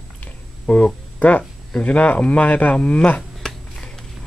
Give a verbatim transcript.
뭐 할까? 영준아, 엄마 해봐, 엄마.